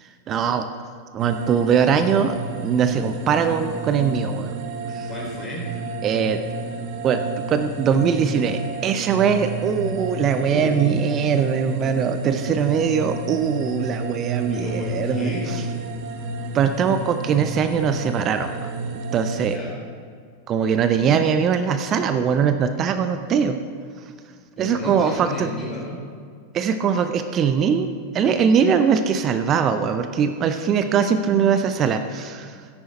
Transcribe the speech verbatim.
No, bueno, tu peor año no se compara con, con el mío, weón. ¿Cuál fue? Eh, bueno, con dos mil diecinueve. Esa weá, uh, la weá mierda, hermano. Tercero medio, uh, la weá mierda. ¿Qué? Partamos con que en ese año nos separaron. Entonces, Ya. como que no tenía a mi amigo en la sala, pues bueno, no, no estaba con ustedes. Eso es No, como sí tenía factor. amigo, ¿no? Ese es como fac- Es que el Nin, el, el Nin era como el que salvaba, weón, porque al fin y al cabo siempre uno iba a esa sala.